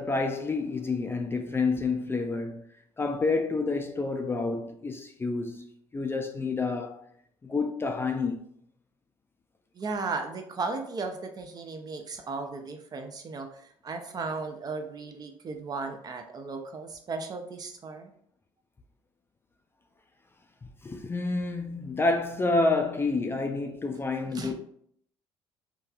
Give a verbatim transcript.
Surprisingly easy and difference in flavor compared to the store broth is huge. You just need a good tahani. Yeah, the quality of the tahini makes all the difference. You know, I found a really good one at a local specialty store. Hmm, that's the key. I need to find good